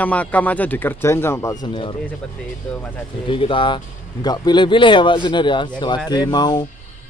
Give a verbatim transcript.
makam aja dikerjain sama Pak Senior. Jadi seperti itu Mas Adi. Jadi kita nggak pilih-pilih ya Pak Senior ya, ya selagi kemarin, mau